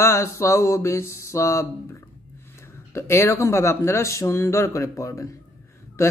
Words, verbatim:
তাওয়াসাউ বিস সাবর। তো এরকম ভাবে আপনারা সুন্দর করে পড়বেন।